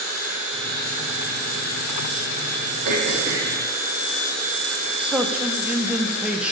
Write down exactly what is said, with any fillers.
Such an indentation